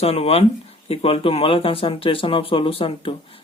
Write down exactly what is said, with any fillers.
one equal to molar concentration of solution two.